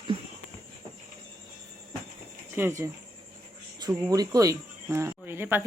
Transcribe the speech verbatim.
কি হয়েছে? ছুকু বুড়ি কই? হ্যাঁ, কোয়েলে পাখি